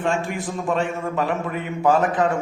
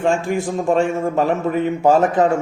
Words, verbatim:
factories എന്ന് പറയുന്നത് മലമ്പുഴയും പാലക്കാട്